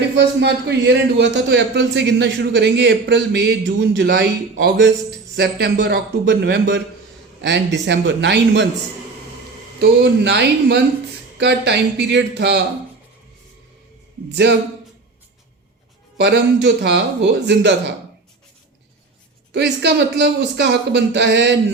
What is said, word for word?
First March को year and हुआ था, तो अप्रैल से गिनना शुरू करेंगे। अप्रैल, मई, जून, जुलाई, अगस्त, सितंबर, अक्टूबर, नवंबर एंड दिसंबर, नाइन मंथ्स। तो नाइन मंथ का टाइम पीरियड था जब परम जो था वो जिंदा था। तो इसका मतलब उसका हक बनता है